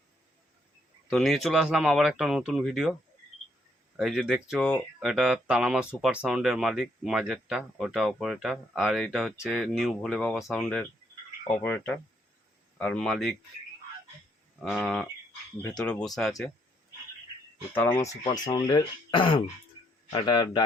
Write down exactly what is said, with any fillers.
তো নিয়ে চলে আসলাম আবার একটা নতুন ভিডিও। এই যে দেখছো এটা তানামা সুপার সাউন্ডের মালিক মাঝেরটা, ওটা অপারেটর, আর এইটা হচ্ছে নিউ ভোলে বাবা সাউন্ডের অপারেটর, আর মালিক ভেতরে বসে আছে। তানামা সুপার সাউন্ডের একটা